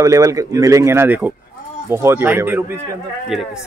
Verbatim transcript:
Available मिलेंगे ना, देखो बहुत ही बढ़िया रुपीस के अंदर। ये देखिए